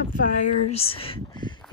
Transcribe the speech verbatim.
Fires.